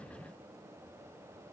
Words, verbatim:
(no speech)